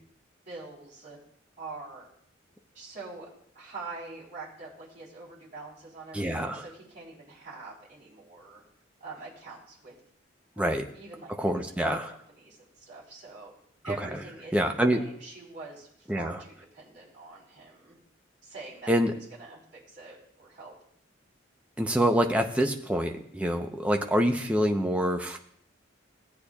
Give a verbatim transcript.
bills are so high, racked up, like he has overdue balances on everything, Yeah. so he can't even have any more um, accounts with Right. even like Of course. Yeah. companies and stuff. So Okay. everything is in Yeah. I her mean, name. She was far yeah. too dependent on him saying that he And was gonna fix it or help. and so, like, at this point, you know, like, are you feeling more f